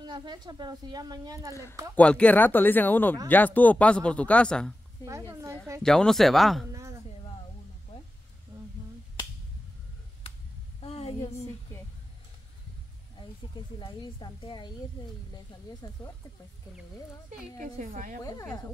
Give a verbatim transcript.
Una fecha, pero si ya mañana le toca. Cualquier rato le dicen a uno, ya estuvo paso por tu casa. Sí, ya, no fecha, ya uno se va. Nada. Se va uno, pues. Uh-huh. Ay, yo sí que. Ahí sí que si la Iris tantea a irse y le salió esa suerte, pues que le dé, ¿no? Sí, que, que se vaya.